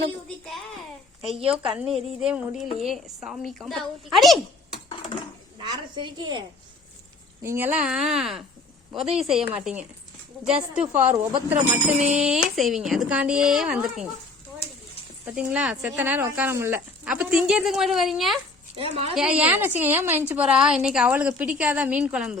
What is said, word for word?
ஐயோ கண்ணு எரியுதே முடியலையே சாமி அடி நீங்கெல்லாம் உதவி செய்ய மாட்டீங்க, ஜஸ்ட் ஃபார் உபத்திரம் மட்டுமே செய்வீங்க. அதுக்காண்டியே வந்திருக்கீங்க பாத்தீங்களா? செத்த நேரம் உட்கார முடியல. அப்ப திங்கிறதுக்கு மட்டும் வரீங்க. ஏன்னு வச்சுங்க, ஏன் மன்னிச்சு போறா? இன்னைக்கு அவளுக்கு பிடிக்காத மீன் குழம்பு.